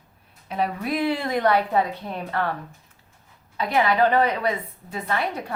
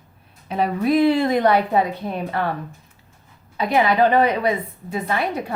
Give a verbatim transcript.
And I really like that it came, um, again, I don't know, it was designed to come